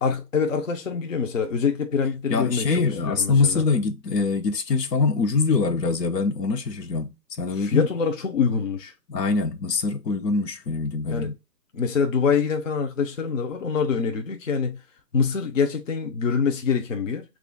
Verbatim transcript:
Ar- evet, arkadaşlarım gidiyor mesela. Özellikle piramitleri Ya görmeyi çok şey istiyorum aslında mesela. Mısır'da git, e, gidiş geliş falan ucuz diyorlar biraz ya, ben ona şaşırıyorum. Sen de duydun Fiyat mu? olarak çok uygunmuş. Aynen, Mısır uygunmuş benim bildiğim Yani kadarıyla. mesela Dubai'ye giden falan arkadaşlarım da var. Onlar da öneriyor. Diyor ki yani Mısır gerçekten görülmesi gereken bir yer.